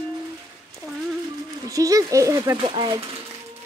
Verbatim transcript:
She just ate her purple egg.